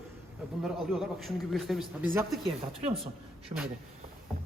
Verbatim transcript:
Bunları alıyorlar. Bak şunu gibi gösterebilirsin. Biz yaptık ya evde, hatırlıyor musun? Şu meyve.